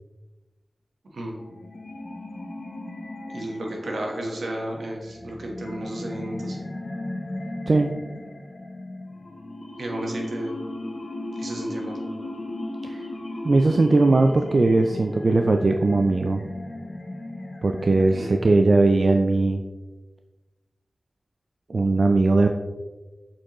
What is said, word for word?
Mm, y lo que esperaba que suceda es lo que terminó sucediendo entonces. Sí. Y aún así te hizo sentir mal. Me hizo sentir mal porque siento que le fallé como amigo. Porque sé que ella veía en mí un amigo de